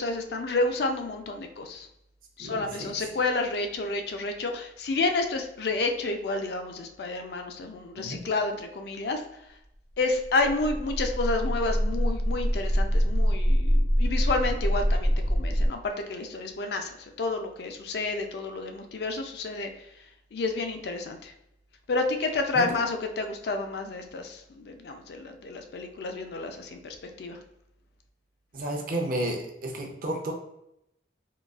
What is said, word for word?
Entonces están reusando un montón de cosas. Solamente sí, son sí. secuelas, rehecho, rehecho, rehecho. Si bien esto es rehecho, igual digamos de Spider-Man, o sea, un reciclado entre comillas, es, hay muy, muchas cosas nuevas, muy, muy interesantes, muy y visualmente igual también te convence, ¿no? Aparte que la historia es buenaza, o sea, todo lo que sucede, todo lo del multiverso sucede y es bien interesante. Pero a ti, ¿qué te atrae más o qué te ha gustado más de estas, de, digamos, de, la, de las películas viéndolas así en perspectiva? ¿Sabes qué? Me, es que todo, todo